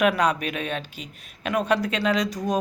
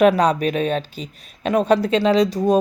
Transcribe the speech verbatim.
না বেরোয় আর কি, কেন ওখান থেকে নাহলে ধুয়ো